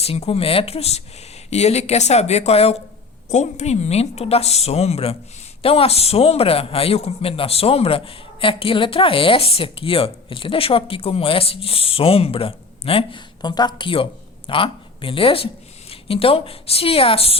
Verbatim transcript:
cinco metros e ele quer saber qual é o comprimento da sombra. Então a sombra, aí o comprimento da sombra é aqui, letra S aqui, ó. Ele deixou aqui como S de sombra, né? Então tá aqui, ó, tá? Beleza? Então, se a